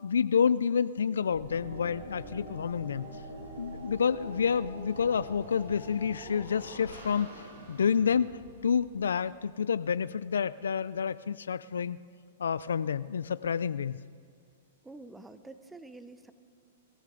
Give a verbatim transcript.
we don't even think about them while actually performing them, because we are because our focus basically shifts just shifts from doing them to the to, to the benefit that, that that actually starts flowing uh, from them in surprising ways. Oh wow, that's a really